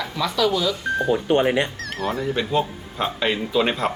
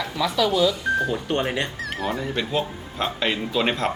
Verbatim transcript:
มาสเตอร์เวิร์กโอ้โหตัวอะไรเนี้ยอ๋อน่าจะเป็นพวกผับไอตัวในผับ